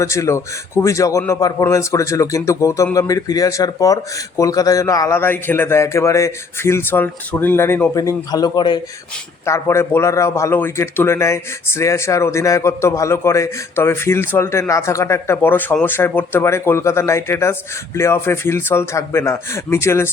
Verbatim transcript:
ছিল, খুবই জঘন্য পারফরমেন্স করেছিল, কিন্তু গৌতম গম্ভীর ফিরে আসার পর কলকাতা যেন আলাদাই খেলে দেয়। একেবারে Phil Salt, Sunil Narine opening ভালো করে, তারপরে বোলাররাও ভালো উইকেট তুলে নেয়, শ্রেয়াস আয়ার অধিনায়কত্ব ভালো করে। তবে ফিল সল্টের না থাকাটা একটা বড় সমস্যায় পড়তে পারে Kolkata night Riders. Play অফে Phil Salt থাকবে না। মিচেল